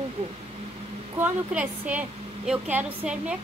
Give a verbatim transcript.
Quando crescer, eu quero ser mecânico.